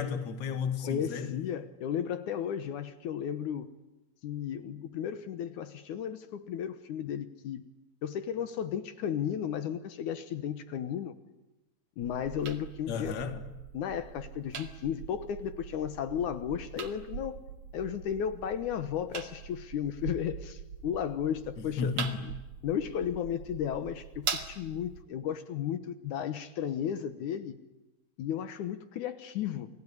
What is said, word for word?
Tu acompanha outros filmes dele? Conhecia. Eu lembro até hoje, eu acho que eu lembro que o, o primeiro filme dele que eu assisti, eu não lembro se foi o primeiro filme dele que... Eu sei que ele lançou Dente Canino, mas eu nunca cheguei a assistir Dente Canino. Mas eu lembro que um uhum. dia, na época, acho que foi dois mil e quinze, pouco tempo depois tinha lançado O Lagosta, aí eu lembro, não, aí eu juntei meu pai e minha avó pra assistir o filme, fui ver O Lagosta, poxa, não escolhi o momento ideal, mas eu curti muito, eu gosto muito da estranheza dele, e eu acho muito criativo